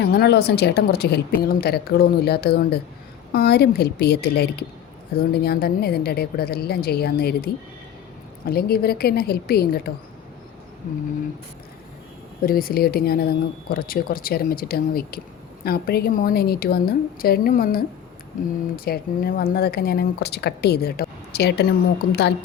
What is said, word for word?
അങ്ങനെയുള്ള ദിവസം ചേട്ടൻ കുറച്ച് ഹെൽപ്പിങ്ങുകളും തിരക്കുകളും ഒന്നും ഇല്ലാത്തതുകൊണ്ട് ആരും ഹെൽപ്പ് ചെയ്യത്തില്ലായിരിക്കും. അതുകൊണ്ട് ഞാൻ തന്നെ ഇതിൻ്റെ ഇടയിൽ കൂടെ അതെല്ലാം ചെയ്യാമെന്ന് കരുതി. അല്ലെങ്കിൽ ഇവരൊക്കെ എന്നെ ഹെൽപ്പ് ചെയ്യും കേട്ടോ. ഒരു വിസിൽ കെട്ടി ഞാനതങ്ങ് കുറച്ച് കുറച്ച് നേരം വെച്ചിട്ട് അങ്ങ് വയ്ക്കും. അപ്പോഴേക്കും മോൻ എണീറ്റ് വന്ന് ചേട്ടനും വന്ന് ചേട്ടന് വന്നതൊക്കെ ഞാനങ്ങ് കുറച്ച് കട്ട് ചെയ്ത് കേട്ടോ. ചേട്ടനും മോക്കും താല്പര്യം